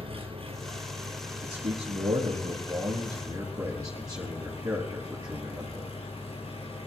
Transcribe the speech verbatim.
It speaks more than the volumes of mere praise concerning your character for true manhood.